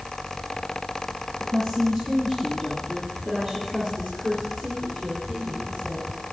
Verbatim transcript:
It must seem strange to you, Doctor, that I should trust his courtesy, agility, and good sense